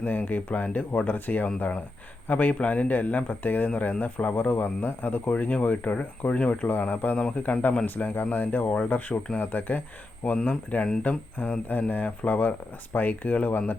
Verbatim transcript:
നിങ്ങൾക്ക് ഈ plant order ചെയ്യാവുന്നതാണ്. അപ്പോൾ ഈ പ്ലാന്റിൻ്റെ എല്ലാം പ്രത്യേകത എന്ന് പറയുന്നത് ഫ്ലവർ വന്ന് അത് കൊഴിഞ്ഞു പോയിട്ട് കൊഴിഞ്ഞു പോയിട്ടുള്ളതാണ്. അപ്പോൾ അത് നമുക്ക് കണ്ടാൽ മനസ്സിലാകും. കാരണം അതിൻ്റെ ഓൾഡർ ഷൂട്ടിനകത്തൊക്കെ ഒന്നും രണ്ടും പിന്നെ ഫ്ലവർ സ്പൈക്കുകൾ വന്നിട്ട്